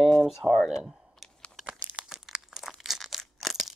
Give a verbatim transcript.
James Harden.